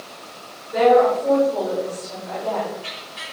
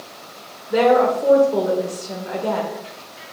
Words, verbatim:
There, a fourth bullet missed him again.